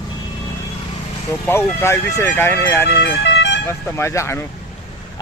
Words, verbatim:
तो पाहू काय विषय काय नाही आणि मस्त मजा आणू.